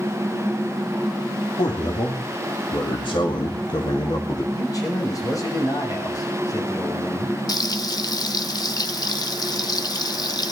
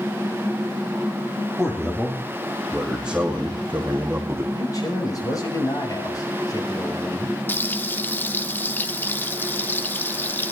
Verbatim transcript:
Poor devil, muttered Sullivan, covering him up with it. I'm chilling his wizard in our house, said the old woman.